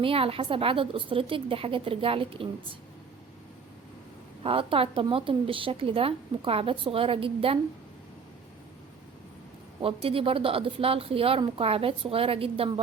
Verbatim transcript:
مية على حسب عدد اسرتك، دي حاجة ترجعلك انت. هقطع الطماطم بالشكل ده مكعبات صغيرة جدا، وابتدي برضه اضيف لها الخيار مكعبات صغيرة جدا